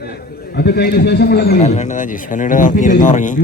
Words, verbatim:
അത് കഴിഞ്ഞ ശേഷമുള്ള ജിഷ്മനുടെ ഇരുന്നുറങ്ങി.